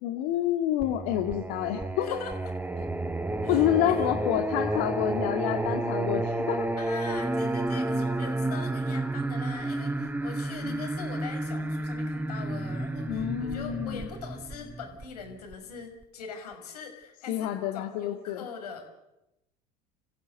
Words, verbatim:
哦，哎，我不知道哎，我只知道什么火炭炒粿条、鸭蛋炒粿条。啊，对对对，可是我没有吃到那个鸭蛋的啦，因为我去的那个是我在小红书上面看到的，然后我就我也嗯，不懂是本地人真的是觉得好吃，还喜是欢的吗？是不总游是？客的